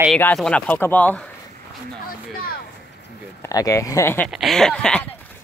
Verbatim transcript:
Hey, you guys want a Pokeball? No, I'm good. I'm good. Okay.